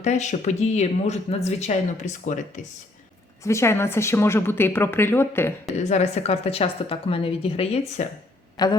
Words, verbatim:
те, що події можуть надзвичайно прискоритись. Звичайно, це ще може бути і про прильоти. Зараз ця карта часто так у мене відіграється. Але